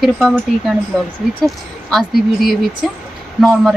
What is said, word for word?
ਕਿਰਪਾ boutique and blogs ਵਿੱਚ ਅੱਜ ਦੀ ਵੀਡੀਓ ਵਿੱਚ ਨੋਰਮਲ